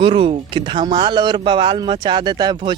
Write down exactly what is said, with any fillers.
गुरु कि धमाल और बवाल मचा देता है भोज